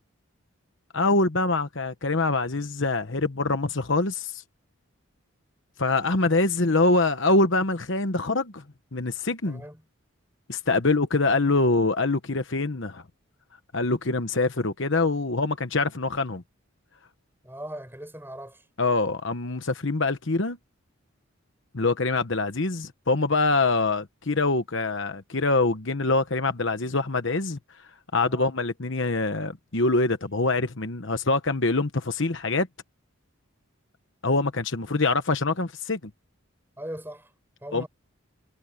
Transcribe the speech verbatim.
اول بقى مع ك- كريم عبد العزيز هرب بره مصر خالص. فاحمد عز اللي هو اول بقى ما الخاين ده خرج من السجن، تمام. استقبله كده، قال له قال له كيرا فين؟ قال له كيرا مسافر وكده، وهو ما كانش يعرف ان هو خانهم. اه يعني كان لسه ما يعرفش. اه، قام مسافرين بقى لكيرا اللي هو كريم عبد العزيز. فهم بقى كيرا وك... كيرا والجن اللي هو كريم عبد العزيز واحمد عز قعدوا بقى هما الاتنين ي... يقولوا ايه ده، طب هو عرف من اصل هو كان بيقول لهم تفاصيل حاجات هو ما كانش المفروض يعرفها عشان هو كان في السجن. ايوه صح. هم هم